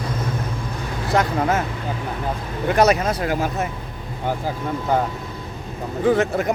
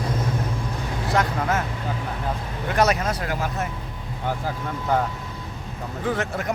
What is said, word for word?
চাকনা না চাকনা না রকালা খানা সরকা মার খায় হ্যাঁ চাকনা তা